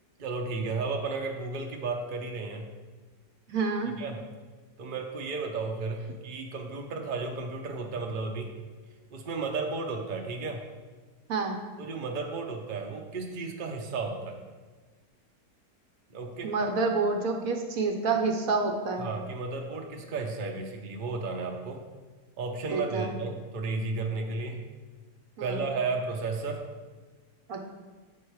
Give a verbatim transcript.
चलो ठीक है, अब अपन अगर गूगल की बात कर ही रहे हैं, ठीक हाँ। है, तो मेरे को ये बताओ फिर कि कंप्यूटर था, जो कंप्यूटर होता है मतलब अभी, उसमें मदरबोर्ड होता है, ठीक है। हाँ। तो जो मदरबोर्ड होता है वो किस चीज का हिस्सा होता है? ओके। मदरबोर्ड जो किस चीज का हिस्सा होता है? हाँ, कि मदरबोर्ड किसका हिस्सा है बेसिकली वो बताना है आपको। ऑप्शन मैं ठीक दे है। देता हूँ थोड़े इजी करने के लिए। पहला हम्म। है प्रोसेसर,